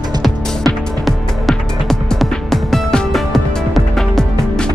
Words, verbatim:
(no speech)